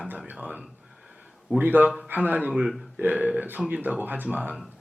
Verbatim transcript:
한다면 우리가 하나님을 예, 섬긴다고 하지만